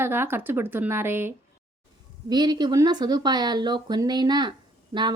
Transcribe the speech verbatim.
ఖర్చు పెడుతున్నారే. వీరికి ఉన్న సదుపాయాల్లో కొన్నైనా నా